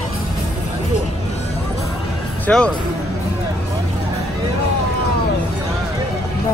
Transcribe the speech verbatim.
So